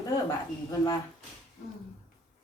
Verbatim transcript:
เด้อบาทอีกเพิ่นว่า